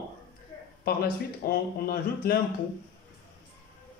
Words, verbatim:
Par la suite, on, on ajoute l'impôt.